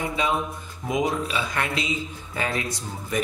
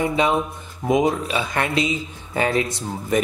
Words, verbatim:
now more uh, handy, and it's very